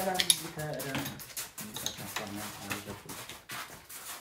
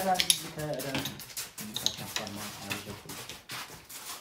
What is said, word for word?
Kita sama aja.